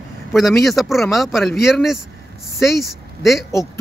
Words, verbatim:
pues la milla está programada para el viernes seis de octubre.